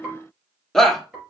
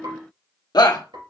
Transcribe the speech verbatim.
Ah!